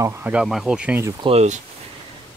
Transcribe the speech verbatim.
I got my whole change of clothes.